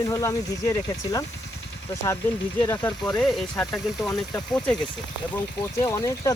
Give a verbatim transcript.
দিন হলো আমি ভিজিয়ে রেখেছিলাম। তো সাত দিন ভিজিয়ে রাখার পরে এই সারটা কিন্তু অনেকটা পচে গেছে এবং পচে অনেকটা